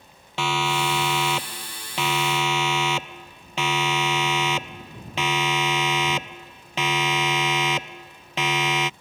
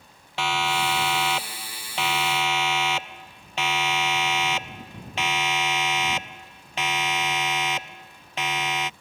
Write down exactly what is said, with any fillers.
(no speech)